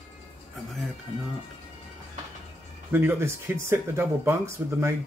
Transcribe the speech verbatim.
And they open up. Then you've got this kid set, the double bunks with the made